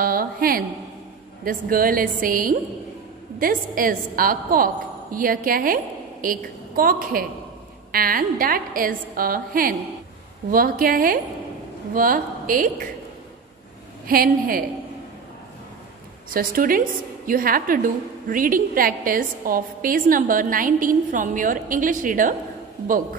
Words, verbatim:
a hen. This girl is saying, this is a cock. यह क्या है? एक कॉक है. And that is a hen. वह क्या है? वह एक hen है. So students, you have to do reading practice of page number nineteen from your English reader book.